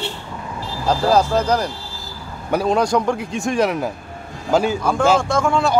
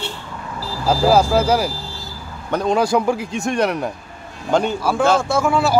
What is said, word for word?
আপনারা আপনারা জানেন মানে ওনার সম্পর্কে কিছুই জানেন না মানে আমরা তখন